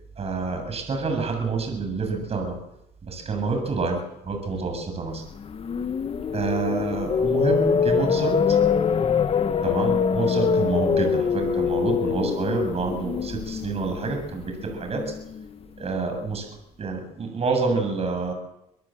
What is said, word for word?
آآ اشتغل لحد ما وصل للlevel بتاعنا، بس كان موهبته ضعيفة، موهبته متوسطة مثلًا. آآ المهم جه موتزارت تمام، موتزارت كان موهوب جدًا، على فكرة كان مولود من وهو صغير من وهو عنده ست سنين والّا حاجة، كان بيكتب حاجات آآ موسيقى، يعني م معظم ال